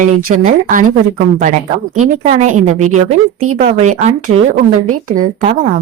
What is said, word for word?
Channel அனைவருக்கும் வணக்கம். இன்னைக்கான இந்த வீடியோவில் தீபாவளி அன்று உங்கள் வீட்டில் தவறாமல்